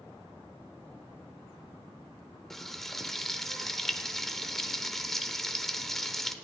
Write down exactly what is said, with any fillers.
(no speech)